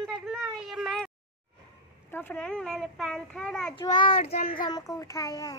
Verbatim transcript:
तो फ्रेंड मैंने पैंथर, अजवा और जमजम को उठाया है।